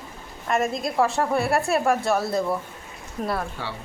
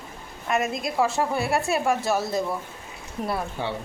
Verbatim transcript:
আর এদিকে কষা হয়ে গেছে, এবার জল দেব না।